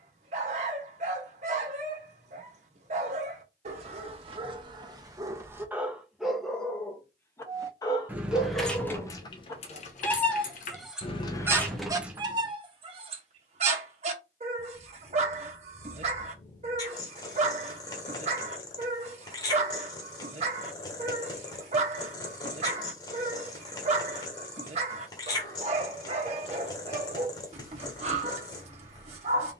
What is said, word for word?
Oh.